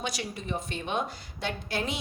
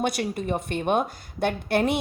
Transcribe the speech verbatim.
much into your favor that any